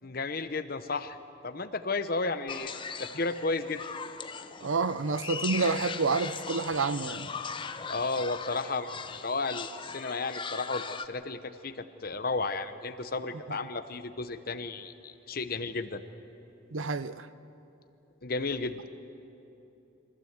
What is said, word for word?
جميل جدًا صح، طب ما أنت كويس أهو يعني تفكيرك كويس جدًا. آه، أنا أصل الفيلم ده باحبه وعارف كل حاجة عنه يعني. آه، هو بصراحة من روائع السينما يعني بصراحة والمؤثرات اللي كانت فيه كانت روعة يعني، وهند صبري كانت عاملة فيه في الجزء التاني شيء جميل جدًا. دي حقيقة. جميل جدًا.